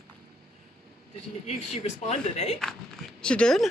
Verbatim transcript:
Did you, she responded, eh? She did?